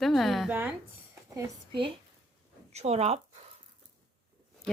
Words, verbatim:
Değil mi? Tülbent, tespih, çorap.